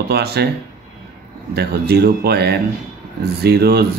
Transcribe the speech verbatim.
কত আসে দেখো জিরো পয়েন্ট জিরো